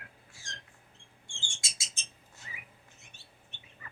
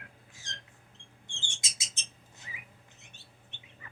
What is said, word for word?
(no speech)